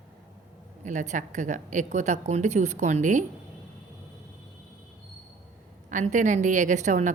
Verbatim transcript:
ఇలా చక్కగా ఎక్కువ తక్కువ ఉంటే చూసుకోండి. అంతేనండి. ఎగస్ట్రా ఉన్న